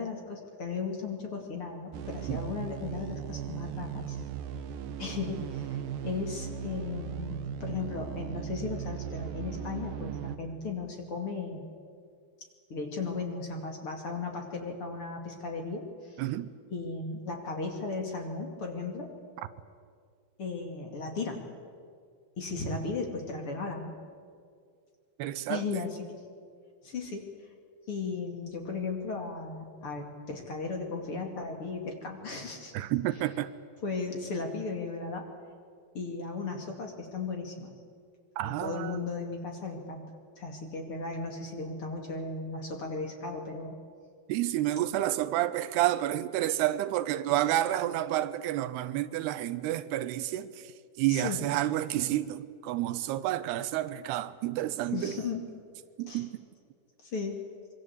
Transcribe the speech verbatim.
de las cosas, porque a mí me gusta mucho cocinar, ¿no? Pero así alguna de, una de las cosas más raras es, eh, por ejemplo, eh, no sé si lo sabes, pero aquí en España, pues la gente no se come, y de hecho no ven, o sea, vas, vas a una pastele, a una pescadería Ujú. y la cabeza del salmón, por ejemplo, eh, la tiran. Y si se la pides, pues te la regalan. Y Interesante. así, sí, sí. Y yo, por ejemplo, a- al pescadero de confianza de aquí cerca, pues se la pido y me la da. Y hago unas sopas que están buenísimas. A todo el Ah, mundo de mi casa le encanta. O sea, sí que es verdad que no sé si te gusta mucho el- la sopa de pescado, pero sí, sí me gusta la sopa de pescado, pero es interesante porque tú agarras una parte que normalmente la gente desperdicia y haces sí. algo exquisito, como sopa de cabeza de pescado. Interesante. Sí.